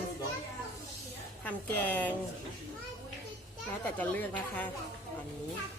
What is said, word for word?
ทำแกงแล้วแต่จะเลือกนะคะอันนี้